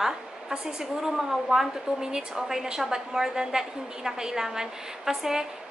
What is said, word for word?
Kasi siguro mga one to two minutes okay na siya, but more than that, hindi na kailangan. Kasi